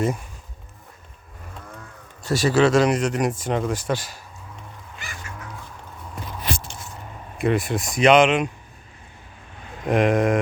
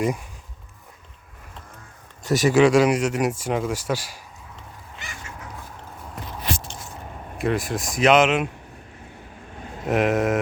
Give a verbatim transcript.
Teşekkür ederim izlediğiniz için arkadaşlar. Görüşürüz. Yarın ee,